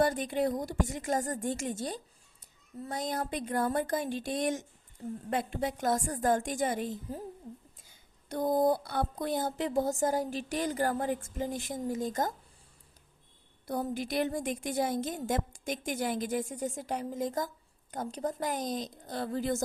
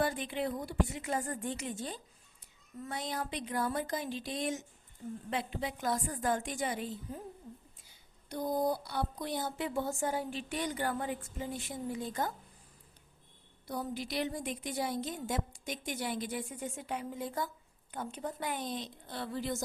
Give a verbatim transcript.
बार देख रहे हो तो पिछली क्लासेस देख लीजिए। मैं यहाँ पे ग्रामर का in detail back to back classes डालती जा रही हूँ, तो आपको यहाँ पे बहुत सारा इन डिटेल ग्रामर एक्सप्लेनेशन मिलेगा। तो हम डिटेल में देखते जाएंगे, डेप्थ देखते जाएंगे, जैसे जैसे टाइम मिलेगा। काम के बाद मैं वीडियोस